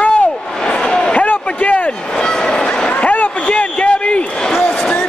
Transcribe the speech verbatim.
Head up again. Head up again, Gabby.